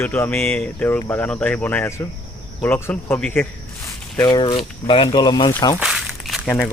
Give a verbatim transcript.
যেহেতু আমি তেওঁৰ বাগানত আহি বনাই আছোঁ বলকচোন সবিশেষ তেওঁৰ বাগানটো অলপমান চাওঁ কেনেকৈ